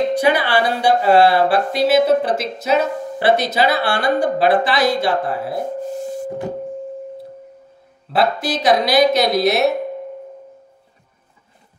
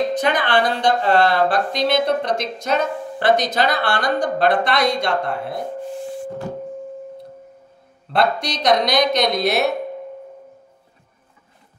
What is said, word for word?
क्षण आनंद भक्ति में तो प्रतिक्षण प्रतिक्षण आनंद बढ़ता ही जाता है। भक्ति करने के लिए